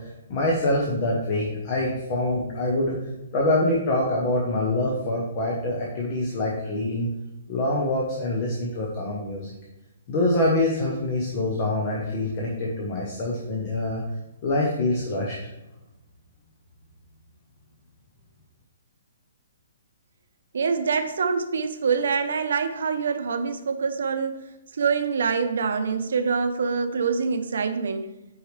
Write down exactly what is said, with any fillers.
myself that week. I found I would probably talk about my love for quieter activities like reading, long walks, and listening to a calm music. Those hobbies help me slow down and feel connected to myself when uh, life feels rushed. Yes, that sounds peaceful, and I like how your hobbies focus on slowing life down instead of uh, closing excitement.